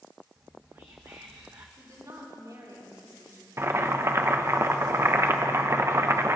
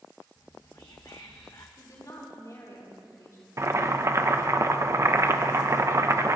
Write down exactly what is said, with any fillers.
He did not marry a musician.